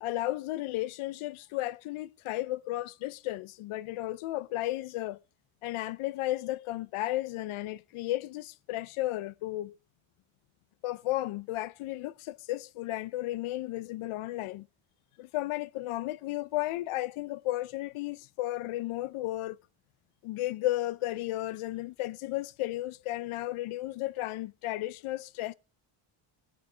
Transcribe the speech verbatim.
allows the relationships to actually thrive across distance, but it also applies uh, and amplifies the comparison, and it creates this pressure to perform, to actually look successful, and to remain visible online. But from an economic viewpoint, I think opportunities for remote work, gig uh, careers, and then flexible schedules can now reduce the tran- traditional stress